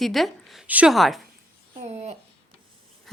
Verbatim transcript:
Bir de şu harf. Evet.